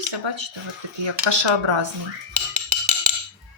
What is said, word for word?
Бачите, ось такий, як кашеобразний.